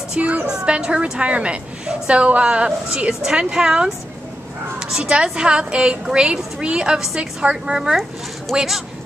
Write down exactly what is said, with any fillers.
to spend her retirement. So uh, she is ten pounds. She does have a grade three of six heart murmur, which